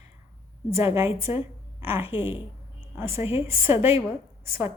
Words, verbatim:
जगायचं आहे असं हे सदैव स्वतः